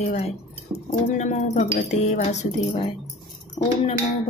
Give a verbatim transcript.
देवाय। ओम नमो भगवते वासुदेवाय। ओम नमो